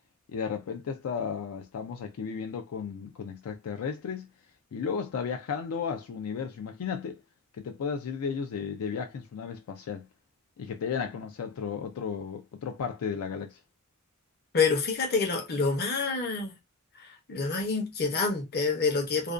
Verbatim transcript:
y de repente está, estamos aquí viviendo con, con extraterrestres y luego está viajando a su universo. Imagínate que te puedas ir de ellos de, de viaje en su nave espacial y que te vayan a conocer otro, otro, otra parte de la galaxia. Pero fíjate que lo, lo más, lo más inquietante de lo que hemos